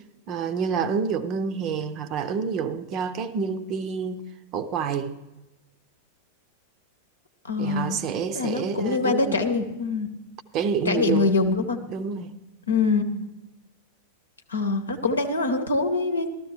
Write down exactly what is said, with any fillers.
ờ, như là ứng dụng ngân hàng hoặc là ứng dụng cho các nhân viên ở quầy. Ờ, Thì họ sẽ cái này nó sẽ cũng liên quan tới trải nghiệm ừm, trải nghiệm trải người nghiệm người dùng. dùng, đúng hông? Đúng rồi. Ừm. Ờ, nó cũng đang rất là hứng thú với với